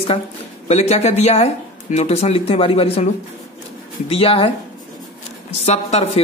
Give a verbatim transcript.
इसका पहले क्या क्या दिया है, नोटेशन लिखते हैं बारी बारी से हम लोग। दिया है सत्तर